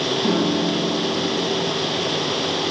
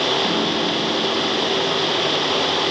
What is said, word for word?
(no speech)